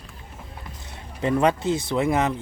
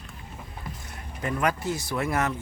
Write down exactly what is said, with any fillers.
เป็นวัดที่สวยงาม